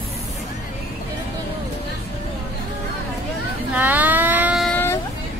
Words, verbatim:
Ah.